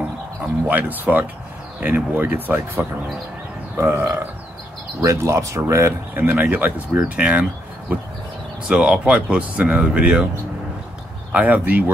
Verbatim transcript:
I'm white as fuck, and your boy gets like fucking uh, red lobster red, and then I get like this weird tan. With, so I'll probably post this in another video. I have the worst